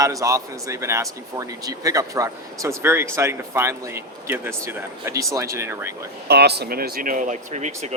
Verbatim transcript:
Not as often as they've been asking for a new Jeep pickup truck, so it's very exciting to finally give this to them, a diesel engine in a Wrangler. Awesome, and as you know, like three weeks ago,